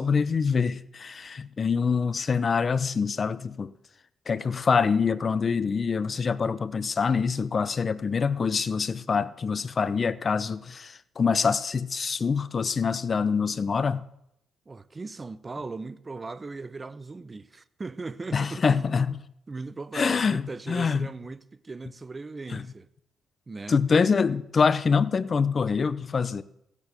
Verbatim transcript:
sobreviver em um cenário assim, sabe? Tipo, o que é que eu faria, para onde eu iria? Você já parou para pensar nisso? Qual seria a primeira coisa se você fa que você faria caso começasse esse surto assim na cidade onde você mora? Ó, aqui em São Paulo, muito provável eu ia virar um zumbi. Muito provável, a expectativa seria muito pequena de sobrevivência, Tu né? tens, tu acha que não tem para onde correr, o que fazer?